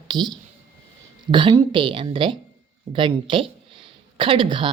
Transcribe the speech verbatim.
ಹಕ್ಕಿ, ಘಂಟೆ ಅಂದರೆ ಗಂಟೆ, ಖಡ್ಗ